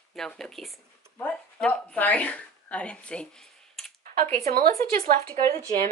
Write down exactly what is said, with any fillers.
No, no keys. What? Nope. Oh, sorry. I didn't see. Okay, so Melissa just left to go to the gym.